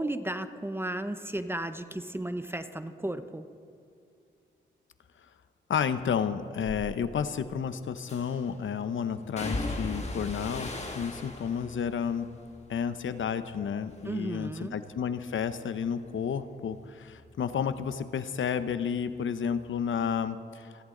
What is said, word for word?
lidar com a ansiedade que se manifesta no corpo? Ah, então, eh, eu passei por uma situação, eh, há um ano atrás de burnout e os sintomas eram é ansiedade, né, e a Uhum. ansiedade se manifesta ali no corpo, de uma forma que você percebe ali, por exemplo, na